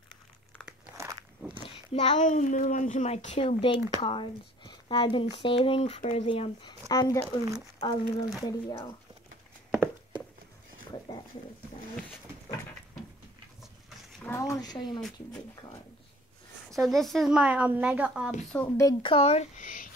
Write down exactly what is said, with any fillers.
Now I'm going to move on to my two big cards that I've been saving for the um, end of, of the video. Put that to the side. Now I want to show you my two big cards. So this is my um, Mega Absol big card.